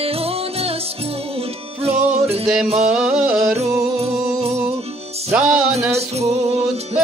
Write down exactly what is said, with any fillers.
au născut flori de măru, s-a născut